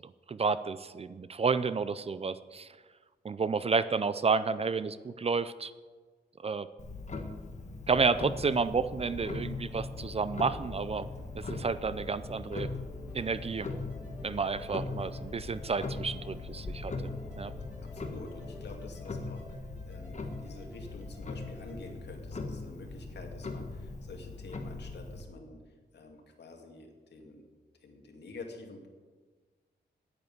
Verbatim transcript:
Privates eben mit Freundin oder so was. Und wo man vielleicht dann auch sagen kann: „Hey, wenn es gut läuft, äh, kann man ja trotzdem am Wochenende irgendwie was zusammen machen“, aber es ist halt dann 'ne ganz andere Energie, wenn man einfach mal so 'n bisschen Zeit zwischendrin für sich hatte, ja. Absolut. Und ich glaube, dass du das auch, ähm, in diese Richtung zum Beispiel angehen könntest. Dass es 'ne Möglichkeit ist, dass man solche Themen, anstatt dass man, ähm, quasi den den den negativen